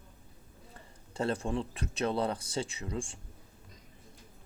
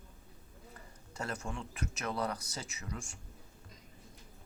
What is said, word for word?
Telefonu Türkçe olarak seçiyoruz.